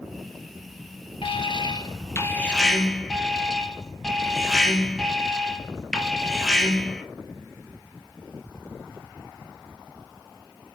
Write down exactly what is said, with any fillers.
(no speech)